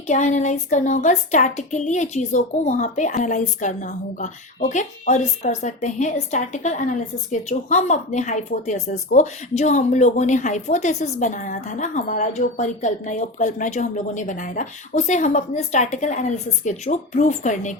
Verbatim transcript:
क्या एनालाइज करना होगा, स्टैटिकली ये चीज़ों को वहाँ पे एनालाइज करना होगा। ओके, और इस कर सकते हैं स्टैटिकल एनालिसिस के थ्रू हम अपने हाइपोथेसिस को, जो हम लोगों ने हाइपोथेसिस बनाया था ना, हमारा जो परिकल्पना या उपकल्पना जो हम लोगों ने बनाया था, उसे हम अपने स्टैटिकल एनालिसिस के थ्रू प्रूव करने